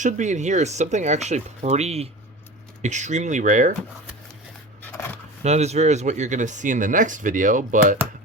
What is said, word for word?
should be in here is something actually pretty extremely rare. Not as rare as what you're going to see in the next video, but